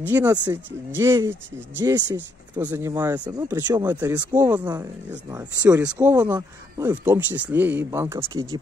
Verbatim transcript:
одиннадцать, девять, десять, кто занимается. Ну, причем это рискованно, не знаю, все рискованно, ну и в том числе и банковские депозиты.